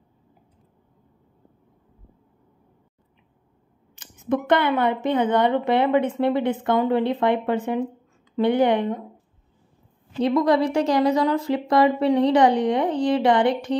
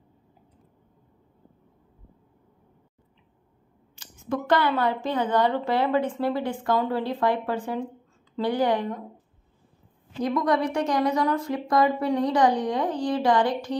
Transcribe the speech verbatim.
इस बुक का M R P हज़ार रुपये है, बट इसमें भी डिस्काउंट ट्वेंटी फाइव परसेंट मिल जाएगा। ये बुक अभी तक अमेज़ॉन और फ्लिपकार्ट पे नहीं डाली है, ये डायरेक्ट ही